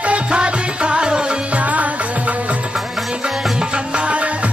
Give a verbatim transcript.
(no speech)